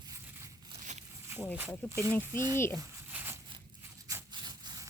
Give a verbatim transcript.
โอ้ยข่อยคือเป็นจังซี่